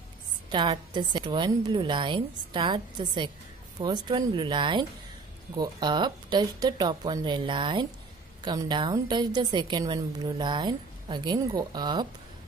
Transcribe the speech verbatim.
start the second one blue line, start the sec first one blue line, go up, touch the top one red line, come down, touch the second one blue line, again go up,